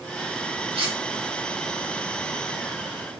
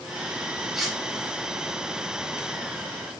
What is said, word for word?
(no speech)